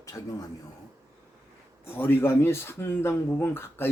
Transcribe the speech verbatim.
작용하며 거리감이 상당 부분 가까이